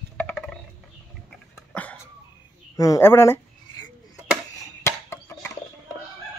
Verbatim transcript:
എവിടെയാണ്?